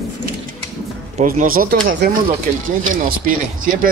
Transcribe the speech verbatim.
Pues nosotros hacemos lo que el cliente nos pide. Siempre